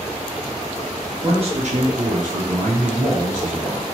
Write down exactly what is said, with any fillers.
Points which need orders for reminding malls as well.